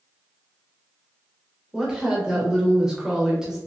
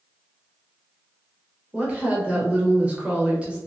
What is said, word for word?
What had that little Miss Crawley to